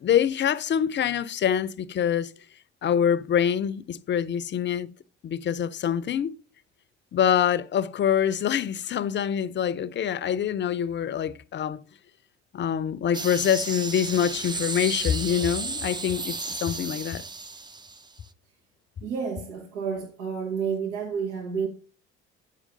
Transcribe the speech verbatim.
They have some kind of sense because our brain is producing it because of something. But of course, like sometimes it's like, okay, i, I didn't know you were like um, um, like processing this much information, you know. I think it's something like that. Yes, of course, or maybe that we have been